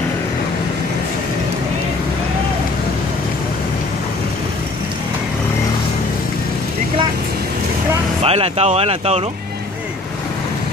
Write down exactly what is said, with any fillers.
Va adelantado, va adelantado, ¿no?